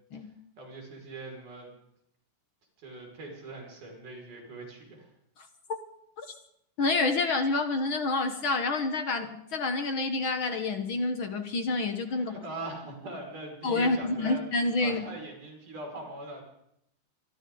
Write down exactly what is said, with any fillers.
嗯，要不就是一些什么，就是配词很神的一些歌曲。可能有一些表情包本身就很好笑，然后你再把再把那个 Lady Gaga 的眼睛跟嘴巴 P 上，也就更搞笑。啊，那我也很喜欢这个。把眼睛 P 到胖猫上。